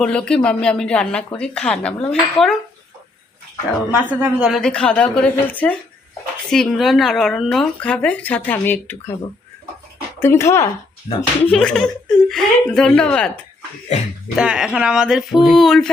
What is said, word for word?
বললো কি মাম্মি আমি রান্না করি খান, না বললাম হ্যাঁ করো। মার সাথে আমি অলরেডি খাওয়া দাওয়া করে ফেলছে। সিমরান আর অরণ্য খাবে, সাথে আমি একটু খাবো। তুমি খাওয়া? ধন্যবাদ। তা এখন আমাদের ফুল